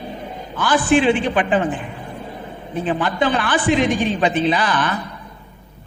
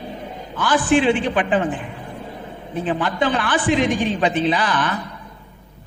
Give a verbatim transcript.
ஆசீர்வதிக்கப்பட்டவங்க. நீங்க மத்தவங்களை ஆசீர்வதிக்கிறீங்க பாத்தீங்களா,